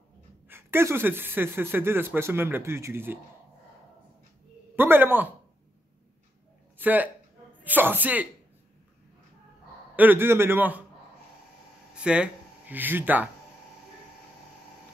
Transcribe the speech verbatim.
Quelles sont ces, ces, ces, ces deux expressions même les plus utilisées? Premièrement, c'est sorcier. Et le deuxième élément, c'est Judas.